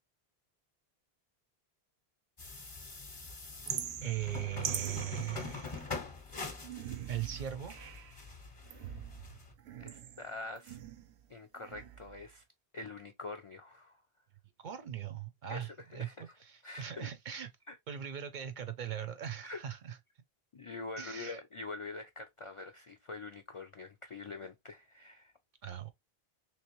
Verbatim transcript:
Eh, el ciervo. Estás incorrecto, es el unicornio. ¿Unicornio? Ah, fue el primero que descarté, la verdad. Igual hubiera, igual hubiera descartado, pero sí, fue el unicornio, increíblemente. Ah,